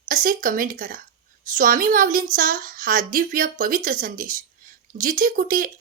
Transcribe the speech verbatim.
असे कमेंट करा. स्वामी माऊलींचा हा दिव्य पवित्र संदेश जिथे कुठे